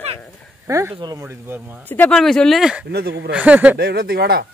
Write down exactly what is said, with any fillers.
சொல்ல முடியுது பாருமா. சித்தப்பா சொல்லு. என்னது கூப்பிடுற? டேய் விடத்துக்கு வாடா.